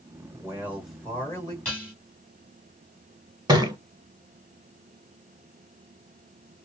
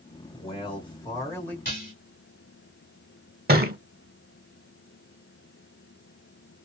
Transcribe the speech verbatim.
Well, Farley